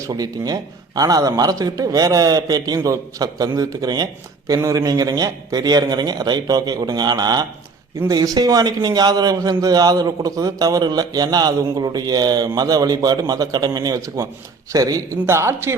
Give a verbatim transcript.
சொல்லிட்டீங்க. ஆனால் அதை மறைச்சிக்கிட்டு வேறு பேட்டியும் தந்துட்டு இருக்கிறீங்க. பெண் உரிமைங்கிறீங்க, பெரியாருங்கிறீங்க, ரைட் ஓகே விடுங்க. ஆனால் இந்த இசைவாணிக்கு நீங்கள் ஆதரவு செஞ்சு ஆதரவு கொடுத்தது தவறு இல்லை. ஏன்னா அது உங்களுடைய மத வழிபாடு, மத கடமைன்னே வச்சுக்குவோம். சரி, இந்த ஆட்சியில்